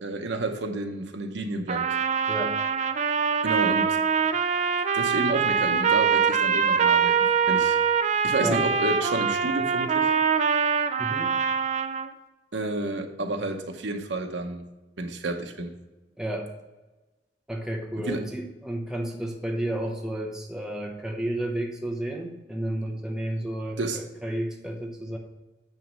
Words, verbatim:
äh, innerhalb von den von den Linien bleibt. Ja. Genau, und das ist eben auch 'ne K I. Da werde ich dann irgendwann dran arbeiten. Wenn ich ich weiß nicht, Ja. ob, äh, schon im Studium vermutlich Mhm. äh, aber halt auf jeden Fall dann, wenn ich fertig bin. Ja. Okay, cool. Und sie und kannst du das bei dir auch so als, äh, Karriereweg so sehen, in 'nem Unternehmen so K Das KI-Experte zu sein?